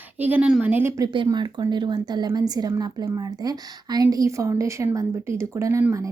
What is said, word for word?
ಈಗ ನಾನು ಮನೇಲಿ ಪ್ರಿಪೇರ್ ಮಾಡ್ಕೊಂಡಿರುವಂಥ ಲೆಮನ್ ಸಿರಮ್ನ ಅಪ್ಲೈ ಮಾಡಿದೆ. ಆ್ಯಂಡ್ ಈ ಫೌಂಡೇಶನ್ ಬಂದುಬಿಟ್ಟು ಇದು ಕೂಡ ನಾನು ಮನೆ